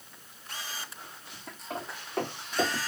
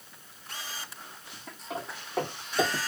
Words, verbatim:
(no speech)